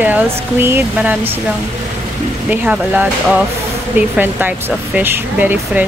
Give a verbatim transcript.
Squid, marami silang, they have a lot of different types of fish, very fresh.